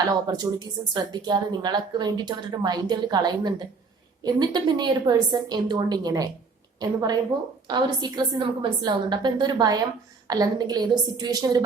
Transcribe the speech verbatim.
പല ഓപ്പർച്യൂണിറ്റീസും ശ്രദ്ധിക്കാതെ നിങ്ങൾക്ക് വേണ്ടിയിട്ട് അവരുടെ മൈൻഡ് അവർ കളയുന്നുണ്ട്. എന്നിട്ടും പിന്നെ ഈ ഒരു പേഴ്സൺ എന്തുകൊണ്ട് ഇങ്ങനെ എന്ന് പറയുമ്പോൾ ആ ഒരു സീക്രസി നമുക്ക് മനസ്സിലാവുന്നുണ്ട്. അപ്പൊ എന്തോ ഒരു ഭയം, അല്ലാന്നുണ്ടെങ്കിൽ ഏതൊരു സിറ്റുവേഷൻ ഒരു